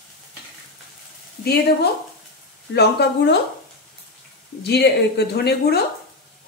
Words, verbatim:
দিয়ে দেবো লঙ্কা গুঁড়ো, জিরে ধনে গুঁড়ো,